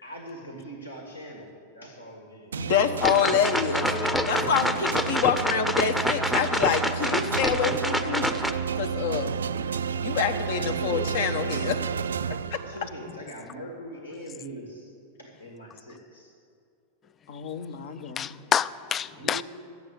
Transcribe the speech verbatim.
That's all that is. That's why when people be walking around with that shit, I be like, can you stay away from me? Because uh, you activating the full channel here. Oh my God.